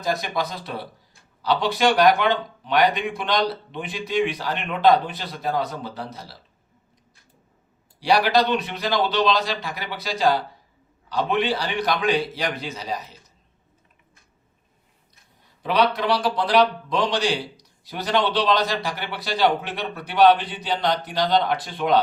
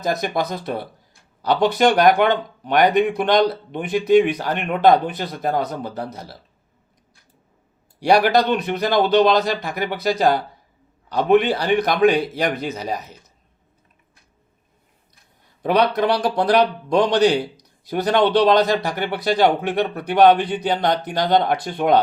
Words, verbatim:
चारशे पासष्ट, अपक्ष गायकवाड मायादेवी कुणाल दोनशे तेवीस आणि नोटा दोनशे सत्त्याण्णव असं मतदान झालं. या गटातून शिवसेना उद्धव बाळासाहेब ठाकरे पक्षाच्या आबोली अनिल कांबळे या विजयी झाल्या आहेत. प्रभाग क्रमांक पंधरा ब मध्ये शिवसेना उद्धव बाळासाहेब ठाकरे पक्षाच्या उखळीकर प्रतिभा अभिजित यांना तीन हजार आठशे सोळा,